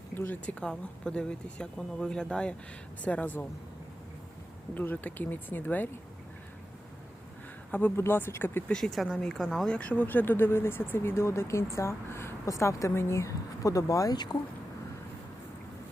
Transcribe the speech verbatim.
Дуже цікаво подивитись, як воно виглядає все разом. Дуже такі міцні двері. А ви, будь ласка, підпишіться на мій канал, якщо ви вже додивилися це відео до кінця. Поставте мені вподобаєчку.